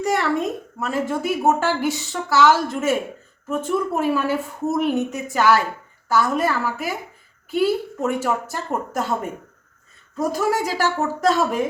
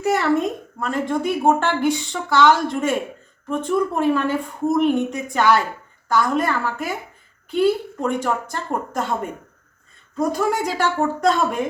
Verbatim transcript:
আমি মানে যদি গোটা গ্রীষ্মকাল জুড়ে প্রচুর পরিমাণে ফুল নিতে চাই তাহলে আমাকে কি পরিচর্যা করতে হবে? প্রথমে যেটা করতে হবে,